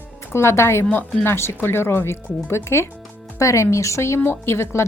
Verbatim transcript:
Вкладаємо наші кольорові кубики, перемішуємо і викладаємо